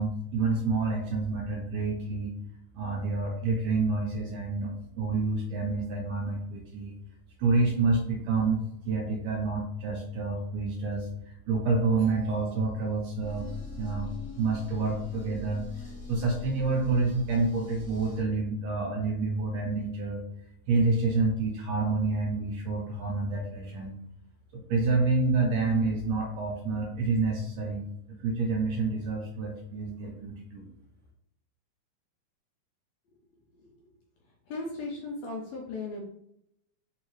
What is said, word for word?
Even small actions matter greatly. Uh, their littering noises and overuse damage the environment quickly. So tourists must become caretaker, not just uh, visitors. Local government also travels uh, uh, must work together. So sustainable tourism can protect both the liv- uh, livelihood and nature. Hill stations teach harmony, and we should honor that lesson. So preserving uh, them is not optional; it is necessary. The future generation deserves to experience their beauty too. Hill stations also play an